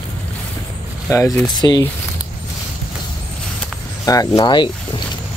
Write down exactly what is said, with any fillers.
As you see, at night